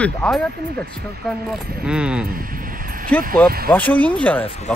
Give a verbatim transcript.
ああやって見たら近く感じますね。うん。結構やっぱ場所いいんじゃないですか。